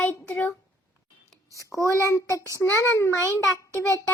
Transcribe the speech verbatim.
ಇದ್ರು. ಸ್ಕೂಲ್ ಅಂದ ತಕ್ಷಣ ನನ್ನ ಮೈಂಡ್ ಆಕ್ಟಿವೇಟ್